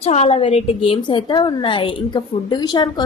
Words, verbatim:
చాలా variety games అయితే ఉన్నాయి. ఇంకా ఫుడ్ విషయానికి